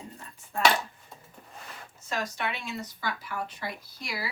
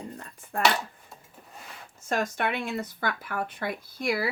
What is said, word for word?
And that's that. So starting in this front pouch right here,